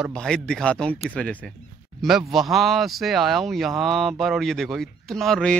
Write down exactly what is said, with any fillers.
और भाई दिखाता हूँ किस वजह से। मैं वहाँ से आया हूँ यहाँ पर और ये देखो इतना रेत